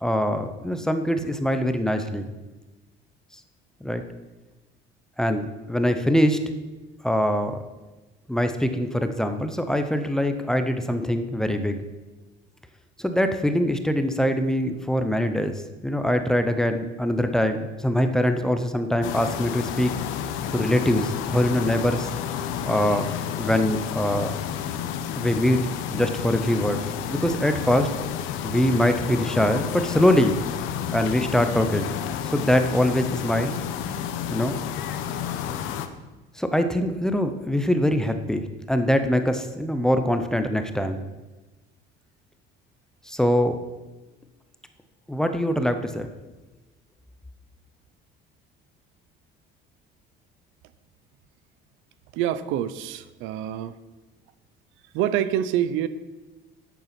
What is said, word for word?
Uh, you know, some kids smile very nicely, right? And when I finished uh, my speaking, for example, so I felt like I did something very big. So that feeling stayed inside me for many days. You know, I tried again another time. So my parents also sometimes ask me to speak to relatives or, you know, neighbors, uh, when uh, we meet, just for a few words, because at first we might feel shy, but slowly and we start talking, so that always smile, you know. So I think, you know, we feel very happy, and that make us, you know, more confident next time. So what you would like to say? Yeah, of course. Uh, what I can say here,